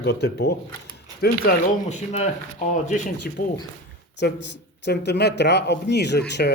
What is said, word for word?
tego typu. W tym celu musimy o dziesięć i pół centymetra obniżyć